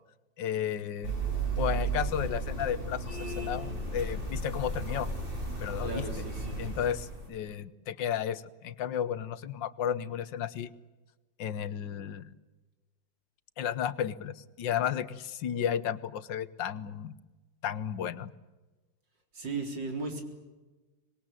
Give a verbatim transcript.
Eh, o en el caso de la escena del brazo cercenado, eh, viste cómo terminó, pero lo viste. Sí, sí. Entonces eh, te queda eso. En cambio, bueno, no sé, no me acuerdo ninguna escena así en el en las nuevas películas. Y además de que el C G I tampoco se ve tan, tan bueno. Sí, sí, es muy